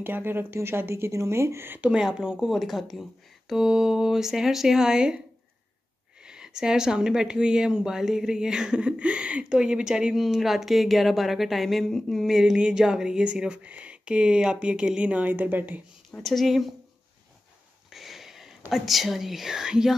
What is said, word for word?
क्या क्या रखती हूँ शादी के दिनों में, तो मैं आप लोगों को वो दिखाती हूँ। तो सहर से हाय, सहर सामने बैठी हुई है, मोबाइल देख रही है तो ये बेचारी रात के ग्यारह बारह का टाइम है, मेरे लिए जाग रही है सिर्फ कि आप ये अकेली ना इधर बैठे। अच्छा जी, अच्छा जी, यहाँ